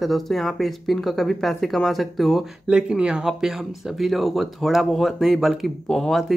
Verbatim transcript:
तो दोस्तों यहाँ पे स्पिन का कभी पैसे कमा सकते हो, लेकिन यहाँ पे हम सभी लोगों को थोड़ा बहुत नहीं बल्कि बहुत ही